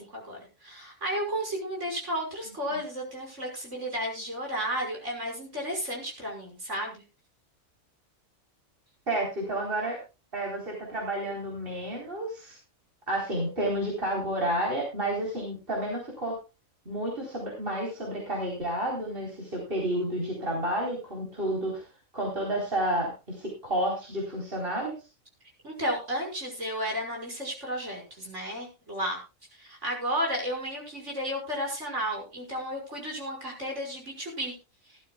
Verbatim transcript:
agora. Aí eu consigo me dedicar a outras coisas, eu tenho flexibilidade de horário, é mais interessante pra mim, sabe? Certo, então agora é, você está trabalhando menos, assim, em termos de carga horária, mas assim, também não ficou muito sobre- mais sobrecarregado nesse seu período de trabalho, com tudo, com toda essa esse corte de funcionários? Então, antes eu era analista de projetos, né? Lá. Agora eu meio que virei operacional, então eu cuido de uma carteira de B dois B.